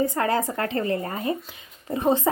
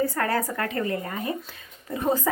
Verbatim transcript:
साड्या असं का ठेवलेल्या आहे तर हो